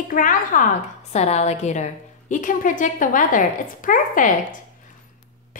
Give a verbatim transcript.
Groundhog, said Alligator. You can predict the weather. It's perfect.